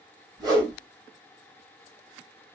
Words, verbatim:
(no speech)